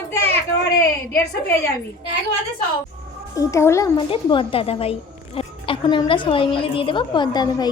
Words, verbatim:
এটা হলো আমাদের বড় দাদা ভাই। এখন আমরা সবাই মিলে দিয়ে দেবো বড় দাদা ভাই।